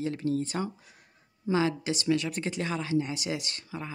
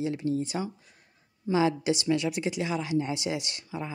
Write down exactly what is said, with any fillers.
هي البنيته مع الدسمه جابت قالت ليها راه نعسات راه